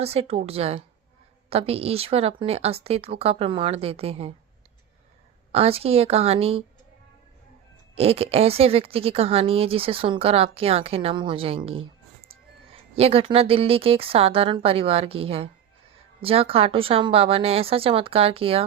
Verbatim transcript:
से टूट जाए तभी ईश्वर अपने अस्तित्व का प्रमाण देते हैं। आज की यह कहानी एक ऐसे व्यक्ति की कहानी है जिसे सुनकर आपकी आंखें नम हो जाएंगी। यह घटना दिल्ली के एक साधारण परिवार की है, जहां खाटू श्याम बाबा ने ऐसा चमत्कार किया